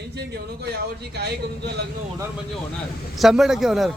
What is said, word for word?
Tension घेऊ नको, यावर्षी काय करून तुझं लग्न होणार म्हणजे होणार, शंभर टक्के होणार.